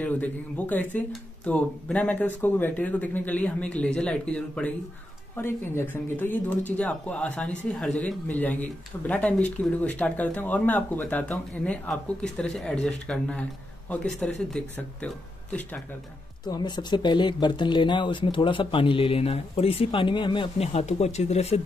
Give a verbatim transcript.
देखेंगे वो कैसे। तो बिना माइक्रोस्कोप बैक्टीरिया को देखने के लिए हमें एक लेजर लाइट की जरूरत पड़ेगी और एक इंजेक्शन की। तो ये दोनों चीजें आपको आसानी से हर जगह मिल जाएंगी। तो बिना टाइम वेस्ट की वीडियो को स्टार्ट करते हैं और मैं आपको बताता हूँ इन्हें आपको किस तरह से एडजस्ट करना है और किस तरह से देख सकते हो। तो स्टार्ट करते हैं। तो हमें सबसे पहले एक बर्तन लेना है, उसमें थोड़ा सा पानी ले लेना है और इसी पानी में हमें अपने हाथों को अच्छी तरह से